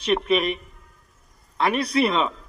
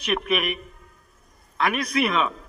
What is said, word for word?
शेतकरी आणि सिंह